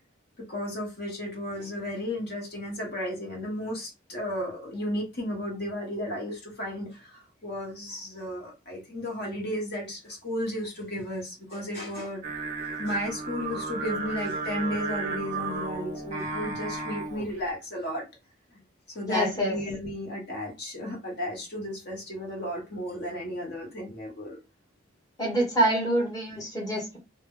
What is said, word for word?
because of which it was very interesting and surprising. And the most uh, unique thing about Diwali that I used to find was, uh, I think, the holidays that schools used to give us, because it was my school used to give me like ten days holidays on Diwali, so it would just make me relax a lot. So Yes, that made yes. me attach attached to this festival a lot more than any other thing ever. At the childhood, we used to just